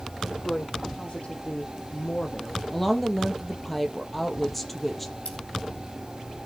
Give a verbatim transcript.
going positively morbid. Along the length of the pipe were outlets to which